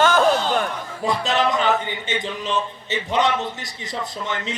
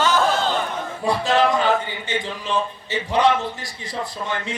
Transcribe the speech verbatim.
মুহতারাম হাজিরিন, এই জন্য এই ভরা মজলিস কি সব সময়